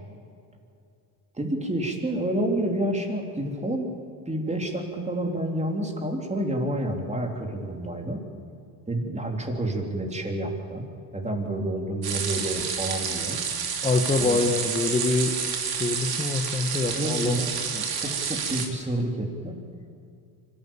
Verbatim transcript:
Dedi ki işte öyle olunca bir aşağı atlayayım falan. Bir beş dakika kadar ben yalnız kaldım. Sonra yanıma geldi. Bayağı kötü durumdaydı. Dedi, hani çok özür diledi, şey yaptı. Neden böyle oldu, niye böyle oldu falan diye. Arka bağlı böyle bir sığırlık mı var kanka yapma Allah'ım. Çok çok büyük bir sığırlık etti.